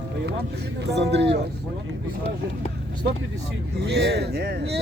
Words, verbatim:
Kız Андрія. сто п'ятдесят. Ні, ні.